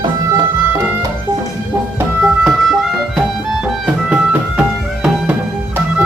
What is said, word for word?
(no speech)